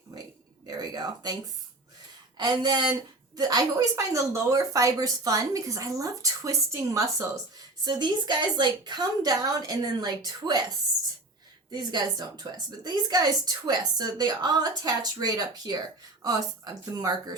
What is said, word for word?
Wait, there we go. Thanks. And then the, I always find the lower fibers fun because I love twisting muscles. So these guys like come down and then like twist. These guys don't twist, but these guys twist. So they all attach right up here. Oh, the marker